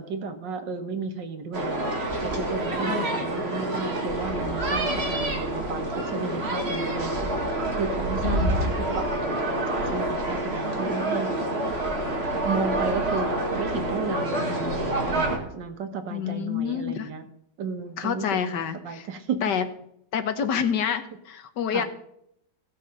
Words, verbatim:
ที่แบบว่า เออ ไม่มีใครอยู่ด้วย แต่ทุกคนก็ไม่ได้อยู่ด้วยกัน เพราะว่ามันมีบ้านของเราในตอนที่ฉันได้เห็นภาพนี้คือผมไม่ทราบว่าคือปรับตัวจากที่มันแค่เป็นช่วงแรกมองไปก็คือไม่เห็นห้องน้ำนางก็สบา อื ยใจหน่อย อะไรอม ย่างเงี้ย เออ เขก็้ารู้ใจสึกค่ะ สบายใจ แต่ แต่ปัจจุบันเนี้ย โอ้โฮ คอ่ยาก ะ